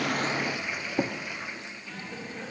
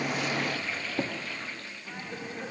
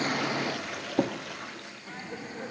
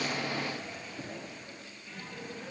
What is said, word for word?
(no speech)